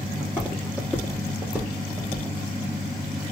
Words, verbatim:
(no speech)